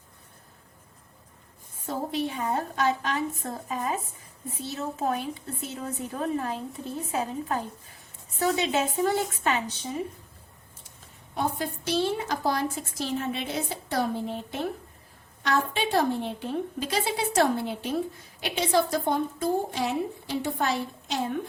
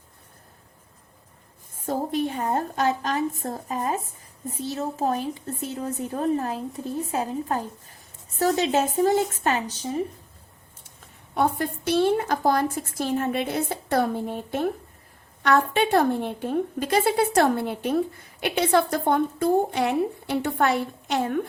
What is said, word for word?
So we have our answer as zero point zero zero nine three seven five. So the decimal expansion of fifteen upon sixteen hundred is terminating. After terminating, because it is terminating, it is of the form two n into five m